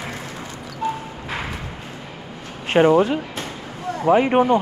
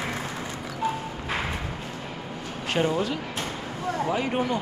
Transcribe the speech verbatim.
Sharoz, why you don't know